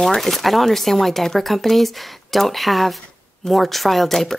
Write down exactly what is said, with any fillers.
more is I don't understand why diaper companies don't have more trial diapers.